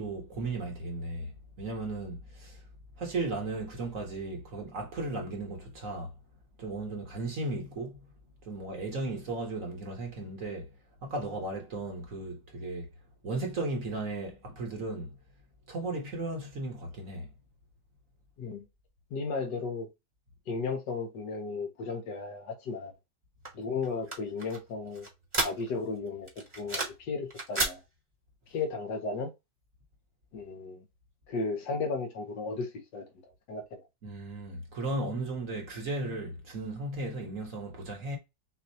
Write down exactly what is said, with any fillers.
또 고민이 많이 되겠네. 왜냐면은 사실 나는 그 전까지 그런 악플을 남기는 것조차 좀 어느 정도 관심이 있고 좀 뭔가 애정이 있어가지고 남기라고 생각했는데, 아까 너가 말했던 그 되게 원색적인 비난의 악플들은 처벌이 필요한 수준인 것 같긴 해. 음, 네 말대로 익명성은 분명히 보장되어야 하지만 누군가가 그 익명성을 악의적으로 이용해서 누군가에게 피해를 줬다면 피해 당사자는 음, 그 상대방의 정보를 얻을 수 있어야 된다고 생각해. 음, 그런 어느 정도의 규제를 준 상태에서 익명성을 보장해?